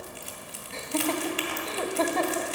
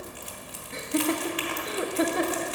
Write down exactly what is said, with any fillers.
(no speech)